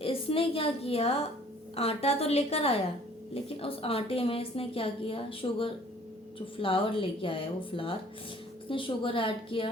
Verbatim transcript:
इसने क्या किया, आटा तो लेकर आया, लेकिन उस आटे में इसने क्या किया, शुगर, जो फ्लावर लेके आया वो फ्लावर, उसने शुगर ऐड किया,